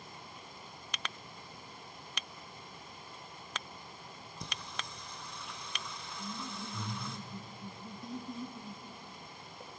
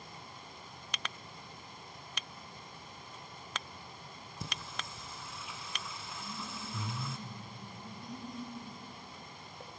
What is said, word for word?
(no speech)